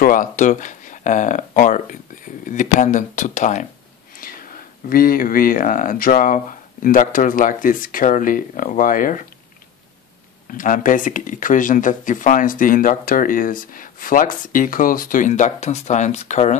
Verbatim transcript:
prato uh, are dependent to time. We, we uh, draw inductors like this curly uh, wire. And basic equation that defines the inductor is flux equals to inductance times current.